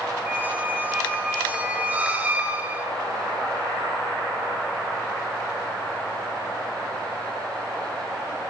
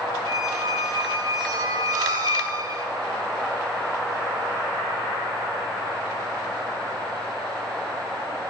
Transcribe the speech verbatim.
(no speech)